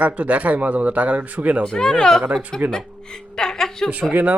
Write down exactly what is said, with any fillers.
একটু দেখাই মাঝে মাঝে, টাকাটা একটু শুকে নাও তুমি, টাকাটা একটু শুকে নাও, টাকা শুকে নাও।